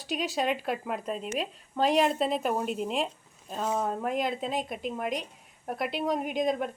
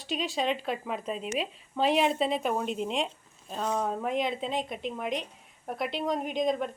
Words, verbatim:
ಫಸ್ಟಿಗೆ shirt cut ಮಾಡ್ತಾ ಇದ್ದೀವಿ. ಮೈ ಅಳತೆನೇ ತೊಗೊಂಡಿದ್ದೀನಿ. ಮೈ ಅಳತೆನೇ ಕಟ್ಟಿಂಗ್ ಮಾಡಿ ಕಟ್ಟಿಂಗ್ ಒಂದು ವೀಡಿಯೋದಲ್ಲಿ ಬರ್ತಾ